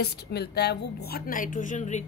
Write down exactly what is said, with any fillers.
मिलता है वो बहुत नाइट्रोजन रिच